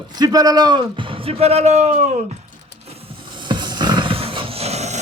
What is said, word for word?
Süper Alon! Süper Alon!